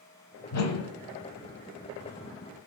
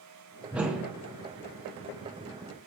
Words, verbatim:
(no speech)